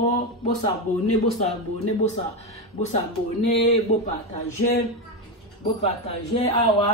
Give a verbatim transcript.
Bon s'abonner, bon s'abonner, bon s'abonner, bon partager, bon partager. Ah ouais.